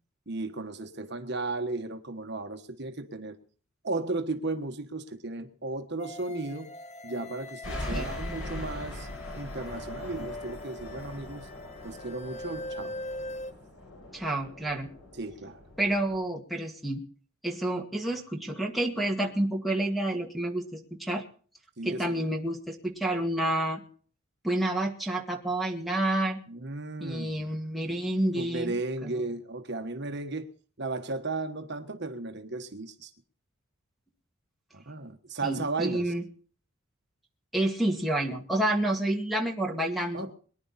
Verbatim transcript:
Y con los Estefan ya le dijeron como no, ahora usted tiene que tener otro tipo de músicos que tienen otro sonido ya para que usted sea mucho más internacional y les tiene que decir, bueno amigos, los quiero mucho, chao. Chao, claro. Sí, claro. Pero, pero sí, eso, eso escucho. Creo que ahí puedes darte un poco de la idea de lo que me gusta escuchar, sí, que también me gusta escuchar una buena bachata para bailar, mm, y un merengue. Un merengue, ok, a mí el merengue, la bachata no tanto, pero el merengue sí, sí, sí. Ah, ¿salsa sí, bailas? Y, eh, sí, sí bailo. O sea, no soy la mejor bailando,